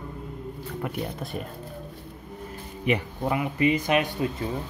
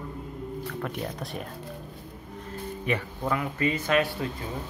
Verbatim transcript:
apa di atas ya. Ya kurang lebih saya setuju